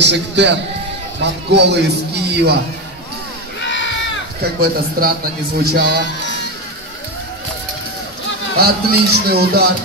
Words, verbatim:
Шахтер, монголы из Киева. Как бы это странно ни звучало. Отличный удар.